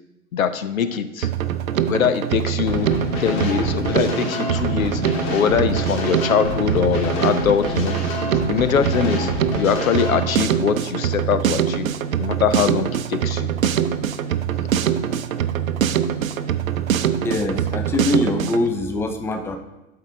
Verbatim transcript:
that you make it, whether it takes you ten years or whether it takes you two years or whether it's from your childhood or an adult. You know, the major thing is you actually achieve what you set out to achieve, no matter how long it takes you. Yes, achieving your goals is what matters.